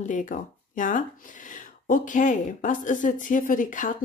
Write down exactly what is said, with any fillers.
Anleger. Ja, okay, was ist jetzt hier für die Karten